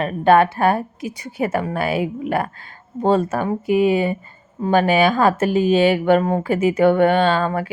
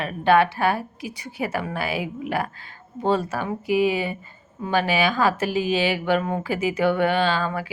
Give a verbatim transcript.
ডাঁটা কিছু খেতাম না এইগুলা। বলতাম কি মানে হাত লিয়ে একবার মুখে দিতে হবে আমাকে